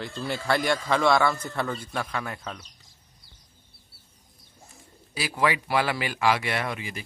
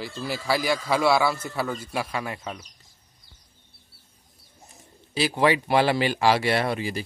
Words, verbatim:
भाई तुमने खा लिया, खा लो, आराम से खा लो, जितना खाना है खा लो। एक वाइट वाला मेल आ गया है और ये देखिए